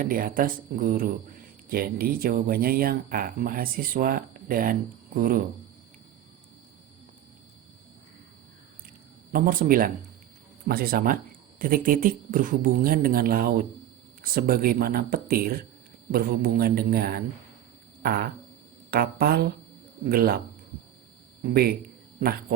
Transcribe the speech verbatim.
di atas guru. Jadi jawabannya yang A, mahasiswa dan guru. Nomor sembilan. Masih sama, titik-titik berhubungan dengan laut. Sebagaimana petir berhubungan dengan A, kapal gelap, B, nahkoda